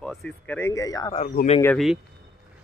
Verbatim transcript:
कोशिश करेंगे यार और घूमेंगे भी।